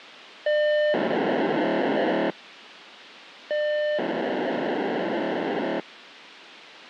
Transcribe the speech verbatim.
(no speech)